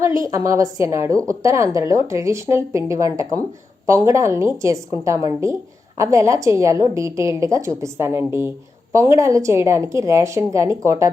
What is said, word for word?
దీపావళి అమావాస్య నాడు ఉత్తరాంధ్రలో ట్రెడిషనల్ పిండి వంటకం పొంగడాల్ని చేసుకుంటామండి. అవి ఎలా చేయాలో డీటెయిల్డ్గా చూపిస్తానండి. పొంగడాలు చేయడానికి రేషన్ కానీ కోటా